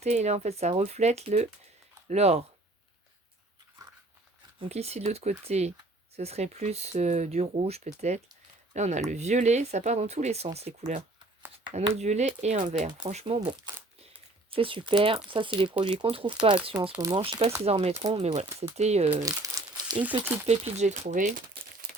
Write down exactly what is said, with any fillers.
Et là, en fait, ça reflète le l'or. Donc ici, de l'autre côté, ce serait plus euh, du rouge peut-être. Là, on a le violet. Ça part dans tous les sens, ces couleurs. Un autre violet et un vert. Franchement, bon. C'est super. Ça, c'est les produits qu'on ne trouve pas à Action en ce moment. Je ne sais pas s'ils en remettront, mais voilà. C'était euh, une petite pépite que j'ai trouvée.